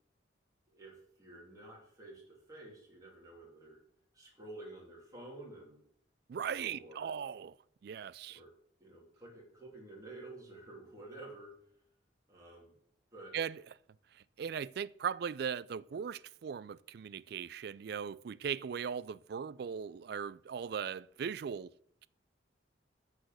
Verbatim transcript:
if you're not face-to-face, you never know whether they're scrolling on their phone and right. Or, oh, yes. Or, you know, clicking, clipping their nails or whatever. Um, but and and I think probably the the worst form of communication, you know, if we take away all the verbal or all the visual